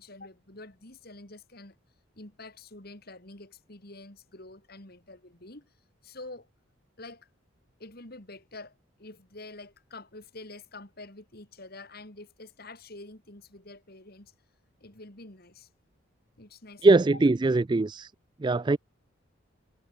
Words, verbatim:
mentioned that these challenges can impact student learning experience, growth, and mental well-being. So like it will be better if they like com- if they less compare with each other, and if they start sharing things with their parents, it will be nice. It's nice Yes, talking. it is. Yes, it is. Yeah, thank